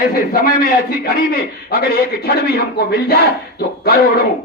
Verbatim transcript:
ऐसे समय में, ऐसी घड़ी में अगर एक क्षण भी हमको मिल जाए तो करोड़ों